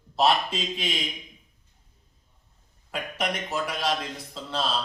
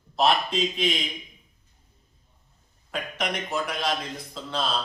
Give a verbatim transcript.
పార్టీకి పెట్టని కోటగా నిలుస్తున్న